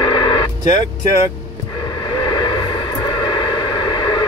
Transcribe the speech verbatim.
Check, check.